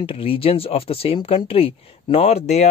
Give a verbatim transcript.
regions of the same country, nor they